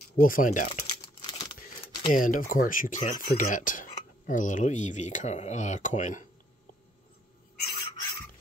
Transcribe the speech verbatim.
We'll find out. And, of course, you can't forget our little Eevee co uh, coin.